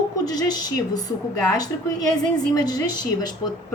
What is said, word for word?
suco digestivo, suco gástrico e as enzimas digestivas,